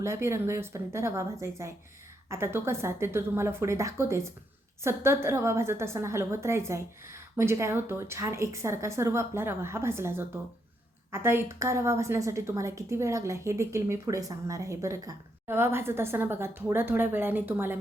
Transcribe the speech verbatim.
गुलाबी रंग येऊपर्यंत रवा भाजायचा आहे. आता तो कसा ते तो तुम्हाला पुढे दाखवतेच. सतत रवा भाजत असताना हलवत राहायचा आहे, म्हणजे काय होतं छान एकसारखा सर्व आपला रवा हा भाजला जातो. आता इतका रवा भाजण्यासाठी तुम्हाला किती वेळ लागला हे देखील मी पुढे सांगणार आहे बरं का. रवा भाजत असताना बघा थोड्या थोड्या वेळाने तुम्हाला